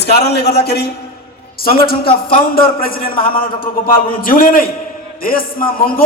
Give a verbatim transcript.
कारणले गर्दाखेरि संगठनका फाउन्डर प्रेसिडेन्ट महामानव डाक्टर गोपाल गुरुङज्यूले नै देशमा मंगो